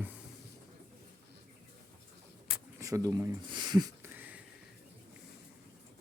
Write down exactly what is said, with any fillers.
Що думаю?